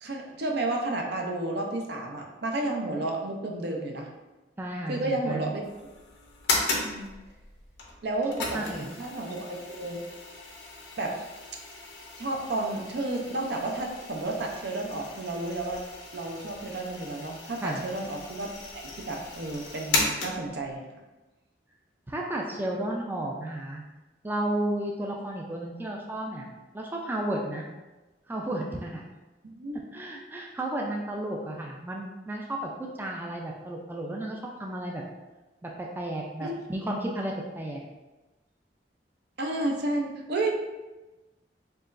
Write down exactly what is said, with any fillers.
คเชื่อไหมว่าขนาดปาดูรอบที่สามอ่ะปาก็ยังหัวเราะมุกเดิมๆอยู่นะใช่ค่ะคือก็ยังหัวเราะได้แล้วถ้าสมมติแบบชอบตอนคือนอกจากว่าถ้าสมมติว่าตัดเชื้อเลือดออกคือเรารู้แล้วว่าเราชอบเชื้อเลือดอยู่แล้วเนาะถ้าตัดเชื้อเลือดออกคือว่าที่แบบเออเป็นน่าสนใจถ้าตัดเชลดอนออกนะคะเราตัวละครอีกตัวนึงที่เราชอบเนี่ยเราชอบฮาวเวิร์ดนะฮาวเวิร์ดค่ะฮาวเวิร์ดนางตลกอะค่ะมันนางชอบแบบพูดจาอะไรแบบตลกตลกแล้วนางก็ชอบทำอะไรแบบแบบแปลกๆแบบมีความคิดอะไรแปลกๆอ่าใช่อุ้ย